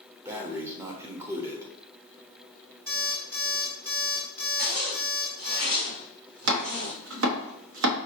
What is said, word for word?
Batteries not included.